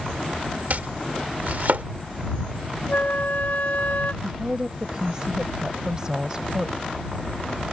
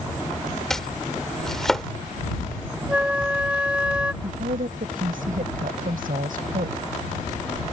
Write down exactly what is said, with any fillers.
The whole of the piece he had cut from Saul's coat.